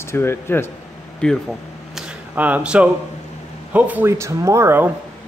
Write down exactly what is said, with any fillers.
to it. Just beautiful. Um, so hopefully tomorrow